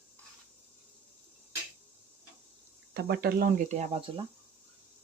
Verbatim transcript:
आता बटर लावून घेते या बाजूला.